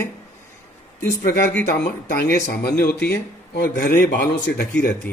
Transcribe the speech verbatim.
इस प्रकार की टांगें सामान्य होती हैं और घने बालों से ढकी रहती हैं।